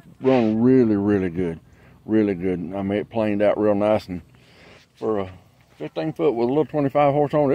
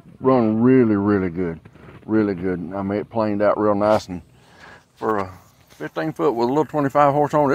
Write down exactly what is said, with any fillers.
run really, really good, really good. I mean, it planed out real nice, and for a fifteen foot with a little twenty-five horse on it,